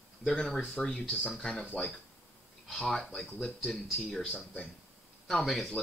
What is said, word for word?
they're going to refer you to some kind of, like, hot, like, Lipton tea or something. I don't think it's Lipton.